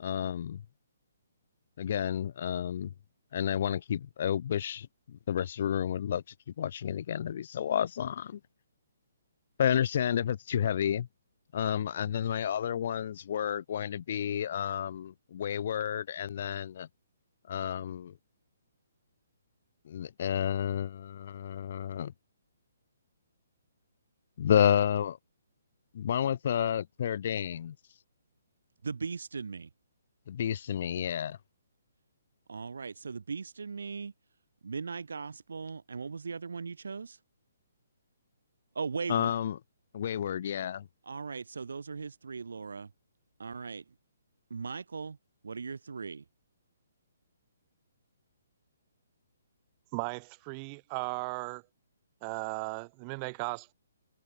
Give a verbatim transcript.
Um, again, um, and I want to keep. I wish the rest of the room would love to keep watching it again. That'd be so awesome. But I understand if it's too heavy. Um, and then my other ones were going to be um, Wayward, and then um, uh, the one with uh, Claire Danes, The Beast in Me. The Beast in Me. Yeah. All right. So The Beast in Me, Midnight Gospel, and what was the other one you chose? Oh, Wayward. Um, Wayward. Yeah. All right. So those are his three, Laura. All right. Michael, what are your three? My three are uh, The Midnight Gospel,